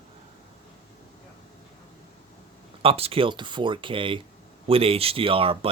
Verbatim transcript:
upscale to four K with H D R, but